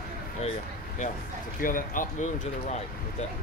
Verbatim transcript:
There you go. Yeah, so feel that up moving to the right with that.